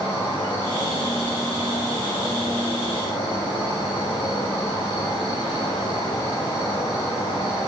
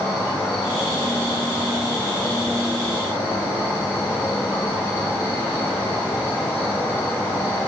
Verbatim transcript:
(no speech)